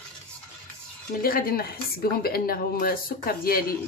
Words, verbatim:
ملي غادي نحس بهم بانهم السكر ديالي